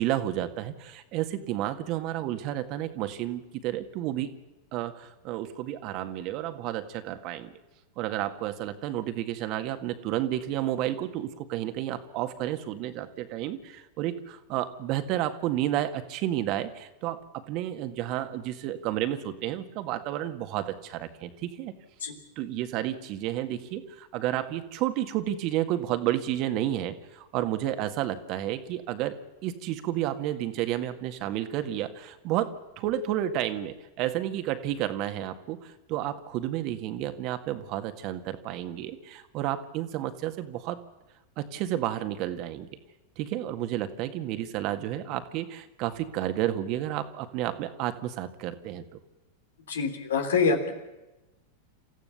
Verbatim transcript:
ढीला हो जाता है। ऐसे दिमाग जो हमारा उलझा रहता है ना एक मशीन की तरह, तो वो भी अ अ, उसको भी आराम मिलेगा और आप बहुत अच्छा कर पाएँगे। और अगर आपको ऐसा लगता है नोटिफ़िकेशन आ गया, आपने तुरंत देख लिया मोबाइल को, तो उसको कहीं न कहीं आप ऑफ करें सोने जाते टाइम, और एक अ, बेहतर आपको नींद आए, अच्छी नींद आए, तो आप अपने जहाँ जिस कमरे में सोते हैं उसका वातावरण बहुत अच्छा रखें, ठीक है? जी। तो ये सारी चीज़ें हैं देखिए, अगर आप ये छोटी-छोटी चीज़ें, कोई बहुत बड़ी चीज़ें नहीं हैं, और मुझे ऐसा लगता है कि अगर इस चीज़ को भी आपने दिनचर्या में आपने शामिल कर लिया, बहुत थोड़े-थोड़े टाइम में, ऐसा नहीं कि इकट्ठे ही करना है आपको, तो आप खुद में देखेंगे अपने आप में बहुत अच्छा अंतर पाएँगे और आप इन समस्या से बहुत अच्छे से बाहर निकल जाएँगे, ठीक है? और मुझे लगता है कि मेरी सलाह जो है आपके काफ़ी कारगर होगी अगर आप अपने आप में आत्मसात करते हैं तो। जी, जी, वाक़ई आपने